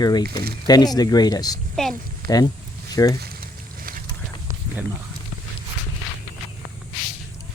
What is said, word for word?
Your rating. ten is the greatest. ten. ten? Sure? Yan mga